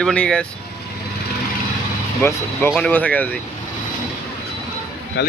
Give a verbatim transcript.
গাইছ বৰষুণ দিব চাগে আজি।